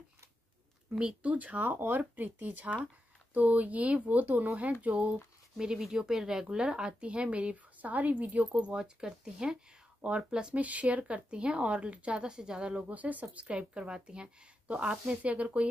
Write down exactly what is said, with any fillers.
मीतू झा और प्रीति झा। तो ये वो दोनों हैं जो मेरी वीडियो पे रेगुलर आती हैं, मेरी सारी वीडियो को वॉच करती हैं और प्लस में शेयर करती हैं और ज़्यादा से ज़्यादा लोगों से सब्सक्राइब करवाती हैं। तो आप में से अगर कोई